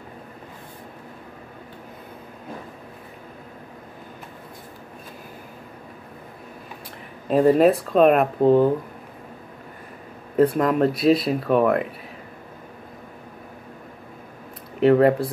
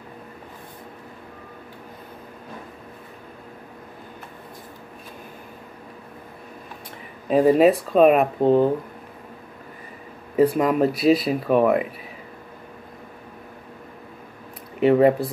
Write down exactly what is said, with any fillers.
And the next card I pull is my Magician card. It represents